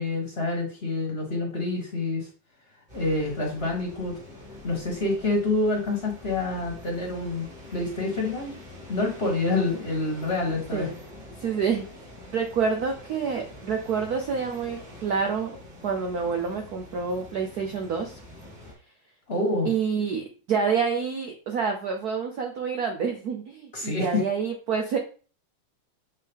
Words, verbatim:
el Silent Hill, los Dino Crisis, eh, Crash Bandicoot. No sé si es que tú alcanzaste a tener un PlayStation, ¿no? No el poli, el, el real esta vez. Sí, sí. Recuerdo que, recuerdo ese día muy claro cuando mi abuelo me compró PlayStation dos. Oh. Y ya de ahí, o sea, fue, fue un salto muy grande. Sí. Y ya de ahí, pues,